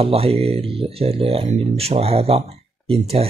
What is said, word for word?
الله يعني المشروع هذا ينتهي.